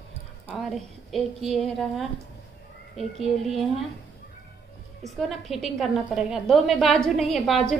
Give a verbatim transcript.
और एक ये रहा, एक ये लिए हैं। इसको ना फिटिंग करना पड़ेगा। दो में बाजू नहीं है, बाजू